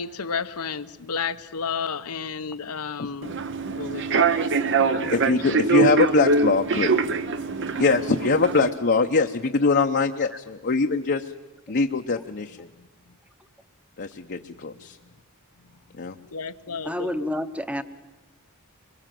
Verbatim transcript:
to reference Black's Law and um, time been held if, you, if you have a Black's Law, please. Yes, if you have a Black's Law, yes. If you could do it online, yes. Or even just legal definition. That should get you close. You know? I would love to ask